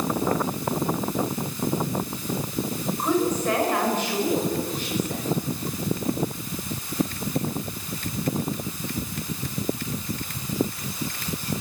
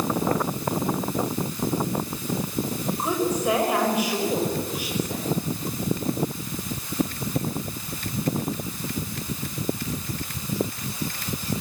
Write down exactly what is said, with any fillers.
Couldn't say I'm sure, she said.